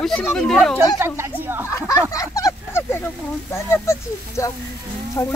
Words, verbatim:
오신 분들이 엄청 나지요. 내가 못 살겠다 진짜.